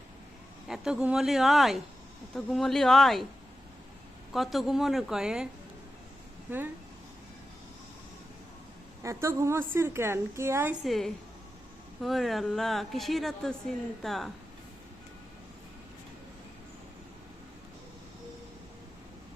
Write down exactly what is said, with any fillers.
এত ঘুমলি হয়, এত ঘুমলি হয়, কত ঘুমনে কয়ে? হ্যাঁ, এত ঘুমোচ্ছির কেন? কি আইছে? ওরে আল্লাহ, কিসের এত চিন্তা?